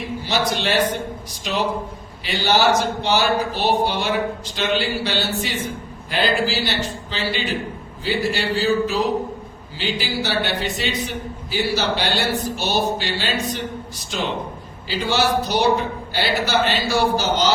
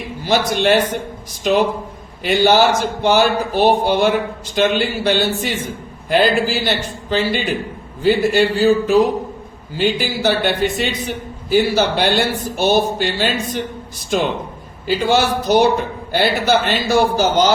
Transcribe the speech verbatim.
much less stock, a large part of our sterling balances had been expended with a view to meeting the deficits in the balance of payments stock. It was thought at the end of the war